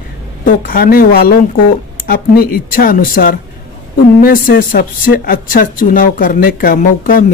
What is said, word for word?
तो खाने वालों को अपनी इच्छा अनुसार उनमें से सबसे अच्छा चुनाव करने का मौका